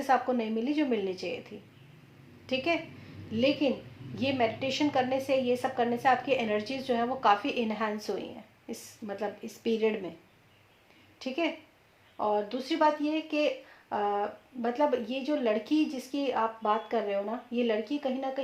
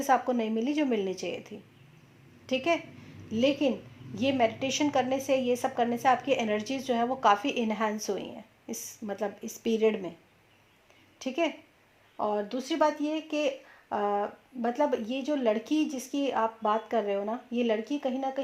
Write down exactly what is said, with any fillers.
आपको नहीं मिली जो मिलनी चाहिए थी, ठीक है। लेकिन ये मेडिटेशन करने से, ये सब करने से आपकी एनर्जीज जो है वो काफ़ी इन्हांस हुई हैं इस मतलब इस पीरियड में, ठीक है। और दूसरी बात ये कि मतलब ये जो लड़की जिसकी आप बात कर रहे हो ना, ये लड़की कहीं ना कहीं